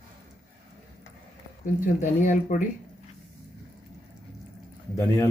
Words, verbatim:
కొంచెం ధనియాల పొడి, ధనియాల